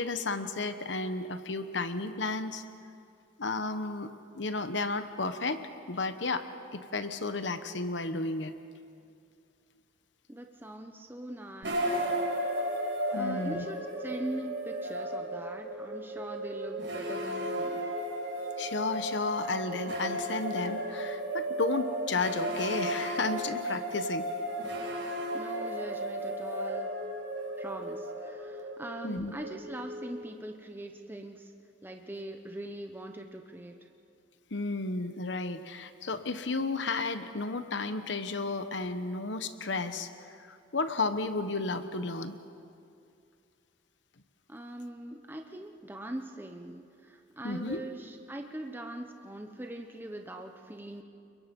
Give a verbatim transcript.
A sunset and a few tiny plants. Um, you know, they are not perfect, but yeah, it felt so relaxing while doing it. That sounds so nice. Uh, you should send me pictures of that. I'm sure they look better than mine. Sure, sure, I'll then I'll send them. But don't judge, okay? I'm still practicing. No judgment at all. Promise. Um, I just love seeing people create things like they really wanted to create. Hmm, right. So if you had no time pressure and no stress, what hobby would you love to learn? Um, I think dancing. I wish I could dance confidently without feeling